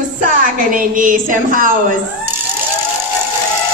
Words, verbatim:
Sagen in diesem Haus.